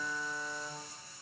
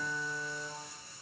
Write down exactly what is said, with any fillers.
(no speech)